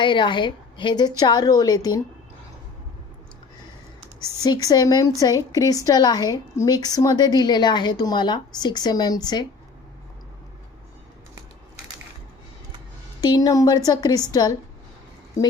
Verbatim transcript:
आहे हे जे चार रोल येतील सिक्स एम एमचे क्रिस्टल आहे, मिक्समध्ये दिलेले आहे तुम्हाला सिक्स एम एमचे. तीन नंबरचं क्रिस्टल